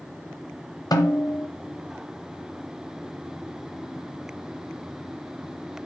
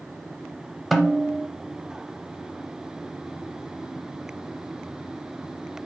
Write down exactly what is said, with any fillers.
(no speech)